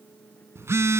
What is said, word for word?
(no speech)